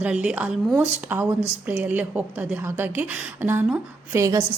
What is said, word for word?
ಅದರಲ್ಲಿ ಆಲ್ಮೋಸ್ಟ್ ಆ ಒಂದು ಸ್ಪ್ರೇಯಲ್ಲೇ ಹೋಗ್ತಾ ಇದೆ. ಹಾಗಾಗಿ ನಾನು ಫೇಗಸ್